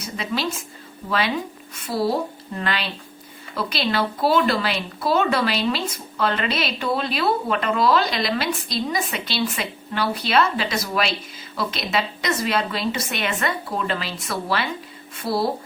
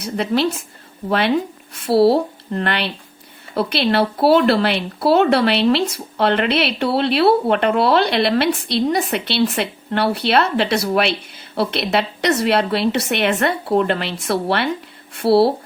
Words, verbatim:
That means one four nine. Okay, now codomain. Codomain means already I told you what are all elements in a second set. Now here that is Y. Okay, that is we are going to say as a codomain. So one four